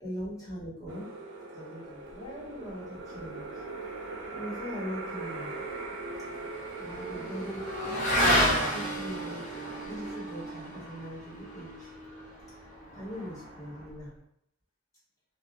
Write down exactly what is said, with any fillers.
a long time ago, I lived in a very wealthy kingdom. Before I met him, I had a very beautiful daughter of a marriageable age. Her name is Paulina.